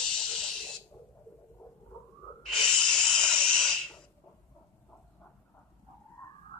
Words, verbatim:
(no speech)